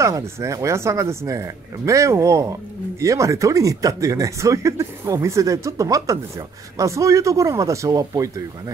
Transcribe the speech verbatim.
さんがですね、親さんがですね、麺を家まで取りに行ったっていうね、そういう、ね、お店でちょっと待ったんですよ。まあそういうところもまた昭和っぽいというかね。